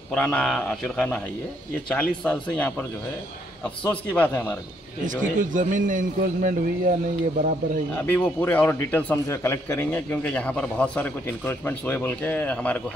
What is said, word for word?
पुराना आशिरखाना है ये ये चालीस साल से यहाँ पर जो है अफसोस की बात है हमारे को। इसकी कुछ ज़मीन इंक्रोचमेंट हुई या नहीं, ये बराबर है? अभी वो पूरे और डिटेल्स हम जो कलेक्ट करेंगे, क्योंकि यहाँ पर बहुत सारे कुछ इंक्रोचमेंट्स हुए बोल के हमारे को